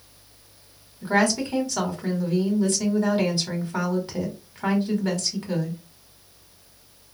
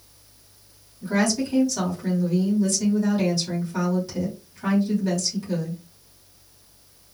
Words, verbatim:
The grass became softer, and Levine, listening without answering, followed Tip, trying to do the best he could.